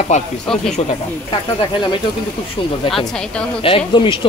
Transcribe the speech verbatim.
Per piece দুইশো টাকা। টাকা দেখাইলাম, এটাও কিন্তু খুব সুন্দর দেখেন। আচ্ছা, এটাও হচ্ছে একদম